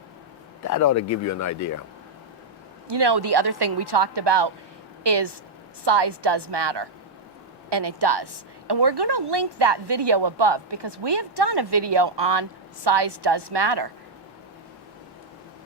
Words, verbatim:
That ought to give you an idea. You know, the other thing we talked about is size does matter, and it does. And we're going to link that video above because we have done a video on size does matter.